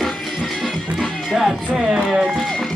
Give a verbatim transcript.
That's it.